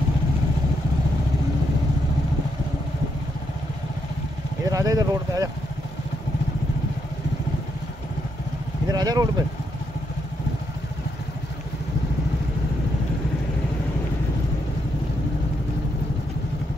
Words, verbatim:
इधर आजा, इधर रोड पे आजा, इधर आजा रोड पे।